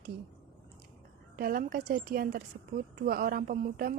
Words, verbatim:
Dalam kejadian tersebut, dua orang pemuda